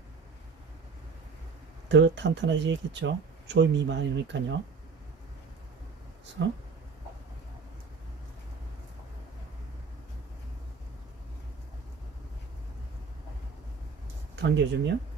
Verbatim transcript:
더 탄탄해지겠죠. 조임이 많으니까요. 그래서 당겨주면